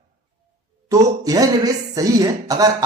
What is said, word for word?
तो यह निवेश सही है अगर